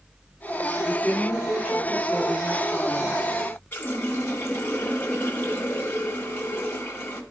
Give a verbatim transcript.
The communication also is not common.